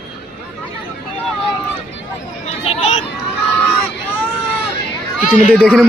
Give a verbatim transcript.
ইতিমধ্যে দেখে